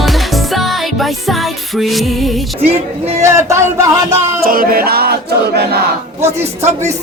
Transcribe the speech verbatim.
side by side fridge. ঠিক নিয়ে টাল বাহানা চলবে না চলবে না পঁচিশ ছাব্বিশ